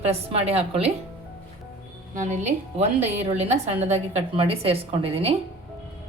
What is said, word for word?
Press ಮಾಡಿ ಹಾಕ್ಕೊಳ್ಳಿ. ನಾನಿಲ್ಲಿ ಒಂದು ಈರುಳ್ಳಿನ ಸಣ್ಣದಾಗಿ ಕಟ್ ಮಾಡಿ ಸೇರಿಸ್ಕೊಂಡಿದ್ದೀನಿ.